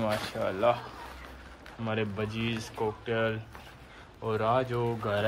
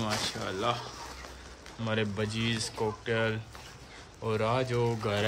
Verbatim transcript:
माशाल्लाह हमारे budgies cocktail और आज वो घर